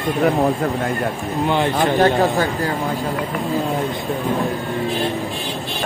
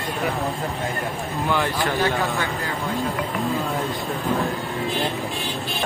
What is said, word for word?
सुथरे माहौल से बनाई जाती है। माशाल्लाह, आप चेक कर सकते हैं। माशाल्लाह, माशाल्लाह।